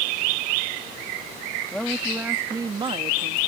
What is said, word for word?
Well, if you ask me, my opinion.